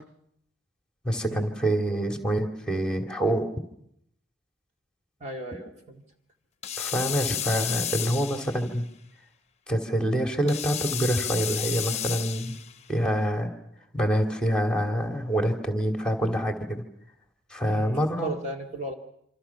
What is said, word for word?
بس كان في اسمه ايه في حقوق. ايوه ايوه فهمت. فماشي، فاللي هو مثلا كانت اللي هي الشلة بتاعته كبيرة شوية، اللي هي مثلا فيها بنات، فيها ولاد تانيين، فيها كل حاجة كده. امم فمرة مختلط يعني كله على بعض.